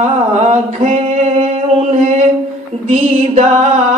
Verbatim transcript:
आँखें उन्हें दीदार